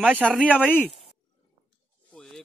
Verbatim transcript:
मैं शर नहीं आ भाई।